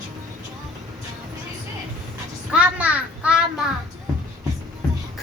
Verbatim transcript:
Kama, kama.